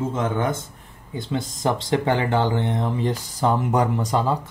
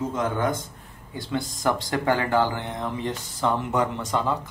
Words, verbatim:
का रस। इसमें सबसे पहले डाल रहे हैं हम ये सांभर मसाला।